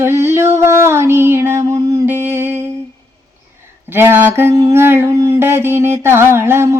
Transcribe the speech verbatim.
ചൊല്ലുവാനീണമുണ്ട്, രാഗങ്ങളുണ്ടതിന് താളമുണ്ട്.